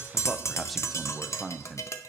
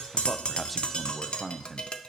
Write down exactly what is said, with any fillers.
I thought perhaps you could tell me where to find him.